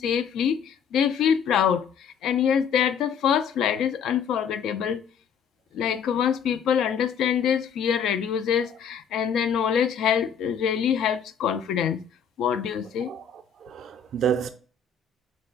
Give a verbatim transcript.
safely, they feel proud. And yes, that the first flight is unforgettable. Like once people understand this, fear reduces, and the knowledge help really helps confidence. What do you say? That's